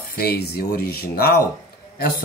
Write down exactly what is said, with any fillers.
phase original, é só